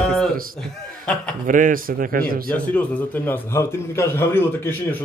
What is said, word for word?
Врешь, на каждом. Нет, я серьезно за это мясо. Ты мне кажешь, Гаврила, такое ощущение, что